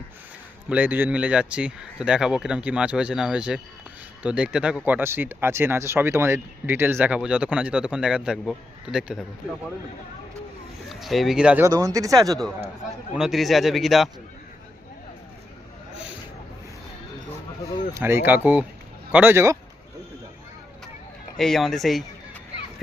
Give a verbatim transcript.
বলে এই দুজন মিলে যাচ্ছি, তো দেখাবো কিরকম কী মাছ হয়েছে না হয়েছে। তো দেখতে থাকো, কটা সিট আছে না আছে সবই তোমাদের ডিটেলস দেখাবো, যতক্ষণ আছে ততক্ষণ দেখাতে থাকবো, তো দেখতে থাকো। এই বিকিদা আছে কত, উনত্রিশে আছো তো? উনত্রিশে আছে বিকিদা। আর এই কাকু কটা হয়েছে গো? এই আমাদের সেই